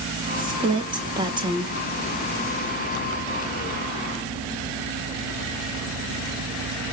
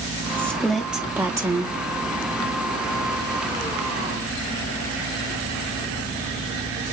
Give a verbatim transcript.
Split button.